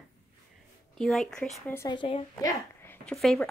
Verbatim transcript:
Do you like Christmas, Isaiah? Yeah. What's your favorite